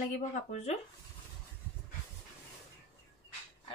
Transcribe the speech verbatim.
লাগিব কাপোৰযোৰ